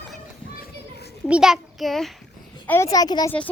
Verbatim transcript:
Bir dakika. Evet arkadaşlar.